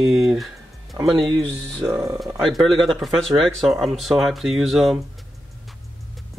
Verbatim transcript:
I'm gonna use, uh, I barely got the Professor X, so I'm so hyped to use them.